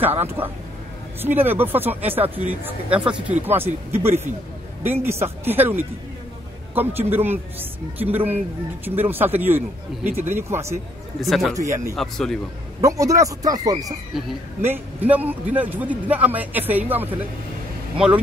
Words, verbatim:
car en tout cas suñu demee ba façon infrastructure infrastructure yi commencé di bëri fii da nga gis sax ci xelu nit yi comme ci mbirum ci mbirum ci mbirum salte ak yooyu noonu. nit yi dañuy commencé. di moytu yenn yi absolument. donc au delà sax transport bi sax. mais dina dina je veux dire dina am ay effets yi nga xamante ne mooy loolu